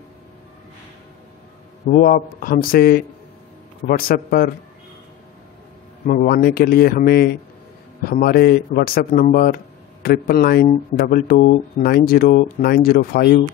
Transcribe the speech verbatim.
वो आप हमसे व्हाट्सएप पर मंगवाने के लिए हमें हमारे WhatsApp number triple nine double two nine zero nine zero five